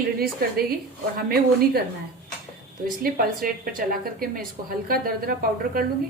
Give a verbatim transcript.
Release कर देगी और हमें वो नहीं करना है। तो इसलिए पल्स रेट पर चला करके मैं इसको हल्का दरदरा पाउडर कर लूंगी।